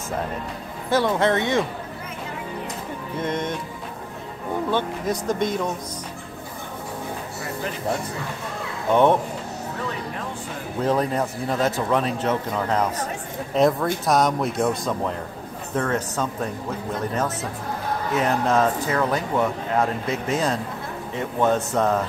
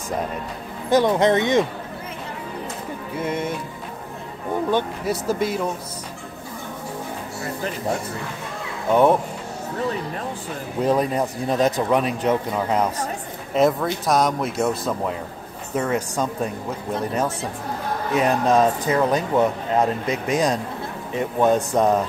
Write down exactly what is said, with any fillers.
Side. Hello, how are you? Good. Oh, look, it's the Beatles. That's it. Oh. Willie Nelson. Willie Nelson. You know, that's a running joke in our house. Every time we go somewhere, there is something with Willie Nelson. In uh, Terra Lingua out in Big Bend, it was uh,